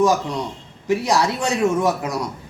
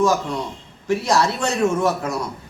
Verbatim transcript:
உருவாக்கணும், பெரிய அறிவாளிகள் உருவாக்கணும்.